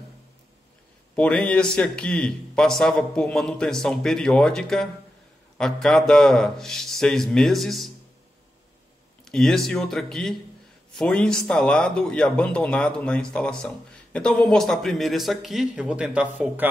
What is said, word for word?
Porém, esse aqui passava por manutenção periódica a cada seis meses. E esse outro aqui foi instalado e abandonado na instalação. Então, vou mostrar primeiro esse aqui. Eu vou tentar focar